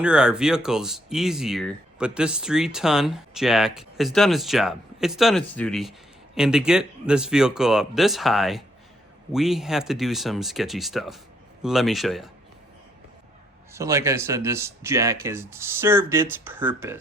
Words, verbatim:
under our vehicles easier, but this three ton jack has done its job. It's done its duty. And to get this vehicle up this high, we have to do some sketchy stuff. Let me show you. So like I said, this jack has served its purpose.